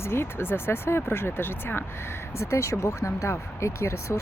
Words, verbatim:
звіт за все своє прожите життя, за те, що Бог нам дав, які ресурси